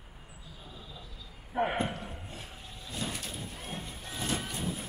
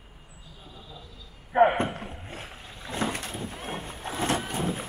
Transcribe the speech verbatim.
Go.